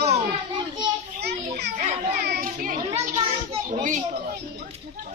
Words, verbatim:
Uy.